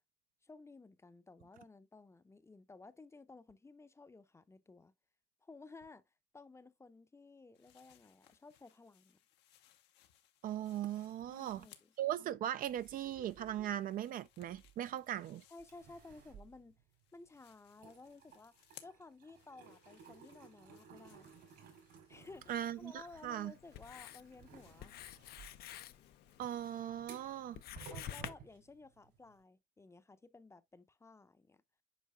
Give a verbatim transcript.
โชคดีเหมือนกัน แต่ว่าตอนนั้นตองอะไม่อิน แต่ว่าจริงๆตองเป็นคนที่ไม่ชอบโยคะในตัว เพราะว่าตองเป็นคนที่เรียกว่ายังไงอะชอบใช้พลังอะอ๋อใช่รู้สึกว่า เอเนอร์จี้ พลังงานมันไม่แมทช์ไหมไม่เข้ากันใช่ใช่ใช่ตองรู้สึกว่ามันมันช้าแล้วก็รู้สึกว่าด้วยความที่ตองอะเป็นคนที่นอนน้อยมากไม่ได้ อ่า เพราะว่าเราค่ะรู้สึกว่าเราเวียนหัวอ๋อแล้วแล้วแบบอย่างเช่นโยคะฟลายอย่างเงี้ยค่ะที่เป็นแบบเป็นผ้าอย่างเงี้ย